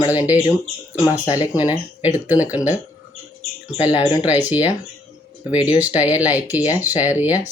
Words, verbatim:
മുളകിൻ്റെ ഒരു മസാല ഇങ്ങനെ എടുത്ത് നിൽക്കുന്നുണ്ട്. അപ്പോൾ എല്ലാവരും ട്രൈ ചെയ്യുക. വീഡിയോ ഇഷ്ടമായാൽ ലൈക്ക് ചെയ്യുക, ഷെയർ ചെയ്യുക.